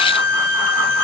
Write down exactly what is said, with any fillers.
(no speech)